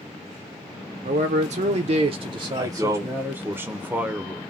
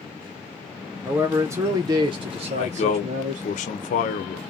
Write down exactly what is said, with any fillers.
However, it's early days to decide such matters. For some firewood.